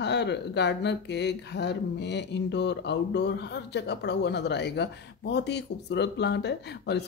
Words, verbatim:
हर gardener के घर में इंडोर आउटडोर हर जगह पड़ा हुआ नज़र आएगा। बहुत ही खूबसूरत प्लांट है और